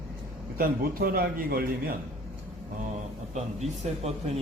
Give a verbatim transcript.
일단 모터락이 걸리면 어, 어떤 리셋 버튼이